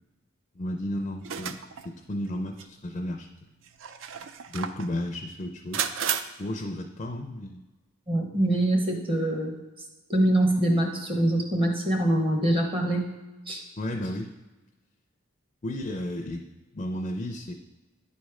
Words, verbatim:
On m'a dit non, non, c'est trop nul en maths, je ne serai jamais architecte. Donc bah, j'ai fait autre chose. Moi, je ne regrette pas. Hein, mais... Ouais, mais il y a cette euh, dominance des maths sur les autres matières, on en a déjà parlé. Ouais, bah oui. Oui, euh, et bah, à mon avis, c'est